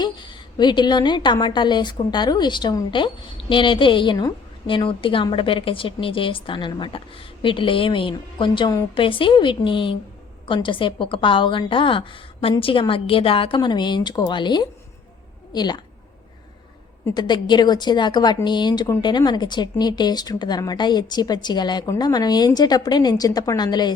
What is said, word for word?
వీటిల్లోనే టమాటాలు వేసుకుంటారు ఇష్టం ఉంటే. నేనైతే వేయను, నేను ఉత్తిగా అంబడ బీరకాయ చట్నీ చేస్తానన్నమాట. వీటిలో ఏం వేయను, కొంచెం ఉప్పు వేసి వీటిని కొంచెంసేపు ఒక పావు గంట మంచిగా మగ్గేదాకా మనం వేయించుకోవాలి. ఇలా ఇంత దగ్గరకు వచ్చేదాకా వాటిని వేయించుకుంటేనే మనకి చట్నీ టేస్ట్ ఉంటుంది అనమాట, ఎచ్చి పచ్చిగా లేకుండా. మనం వేయించేటప్పుడే నేను చింతపండు అందులో